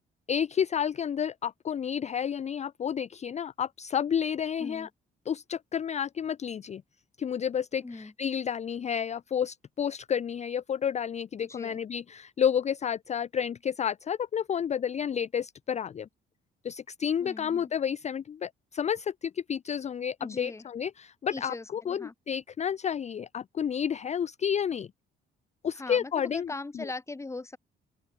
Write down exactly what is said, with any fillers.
एक ही साल के अंदर आपको नीड है या नहीं आप वो देखिए ना, आप सब ले रहे हैं, हुँ, तो उस चक्कर में आके मत लीजिए, कि मुझे बस एक हुँ। रील डालनी है या पोस्ट पोस्ट करनी है या फ़ोटो डालनी है कि देखो जी। मैंने भी लोगों के साथ-साथ, ट्रेंड के साथ-साथ अपना फ़ोन बदल लिया, लेटेस्ट पर आ गए। जो सिक्सटीन पे काम हुँ। होता है वही सेवनटीन पे समझ सकती हूँ कि फीचर्स होंगे, जी, अपडेट्स होंगे, बट फीचर्स आपको के वो हाँ। देखना चाहिए, आपको नीड है उसकी या नहीं? उसके हाँ, मतलब अगर अकॉर्डिंग काम चला के भी हो सक